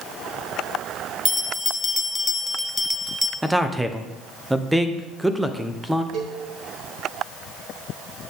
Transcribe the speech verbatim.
At our table, a big, good-looking plug.